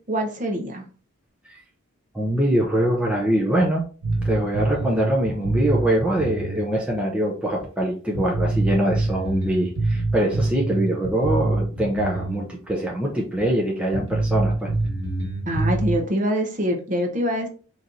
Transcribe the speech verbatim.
¿cuál sería? Un videojuego para vivir. Bueno, te voy a responder lo mismo. Un videojuego de, de un escenario post-apocalíptico o algo así lleno de zombies. Pero eso sí, que el videojuego tenga multi, que sea multiplayer y que hayan personas, pues. Ah, ya yo te iba a decir, ya yo te iba a